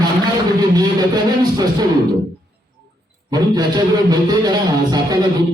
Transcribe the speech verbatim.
कामाला कुठे मी लोकांना स्पष्ट बोलतो म्हणून त्याच्याकडे मिळते करा सापाला दूध